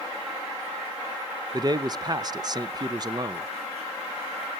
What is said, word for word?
The day was passed at Saint Peter's alone.